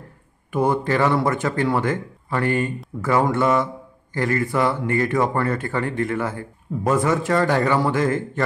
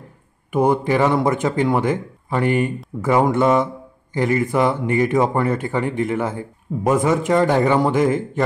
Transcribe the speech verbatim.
तो तेरा नंबरच्या पिनमध्ये आणि ग्राउंडला एल ई डीचा निगेटिव्ह आपण या ठिकाणी दिलेला आहे. बझरच्या डायग्राममध्ये